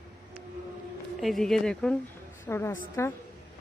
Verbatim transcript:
এইদিকে দেখুন সব রাস্তা।